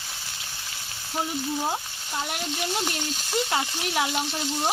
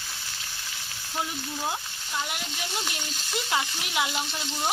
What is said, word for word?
হলুদ গুঁড়ো, কালারের জন্য দিয়ে দিচ্ছি কাশ্মীরি লাল লঙ্কার গুঁড়ো,